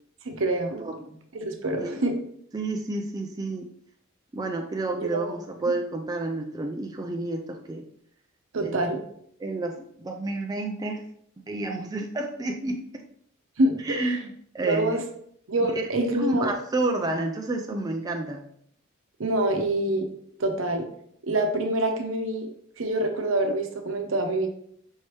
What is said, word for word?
Sí creo, eso espero. Sí, sí, sí, sí. Bueno, creo que lo vamos Yo a poder contar a nuestros hijos y nietos que eh, total. en los dos mil veinte veíamos esa serie. Eh, Vamos, y yo es, es como incluso absurda, entonces eso me encanta. no, y total. La primera que me vi, que yo recuerdo haber visto como en toda mi vida,